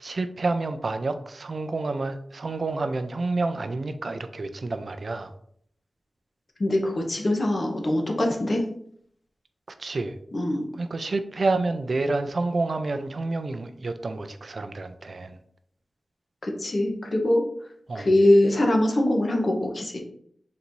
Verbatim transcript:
실패하면 반역, 성공하면, 성공하면 혁명 아닙니까? 이렇게 외친단 말이야. 근데 그거 지금 상황하고 너무 똑같은데? 그치? 응. 그러니까 실패하면 내란, 성공하면 혁명이었던 거지, 그 사람들한텐. 그치. 그리고 어, 그 사람은 성공을 한 거고, 그치?